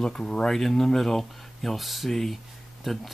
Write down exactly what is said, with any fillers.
Look right in the middle, you'll see the